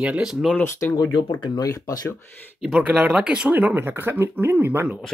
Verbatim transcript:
No los tengo yo porque no hay espacio y porque la verdad que son enormes. La caja, miren mi mano, o sea,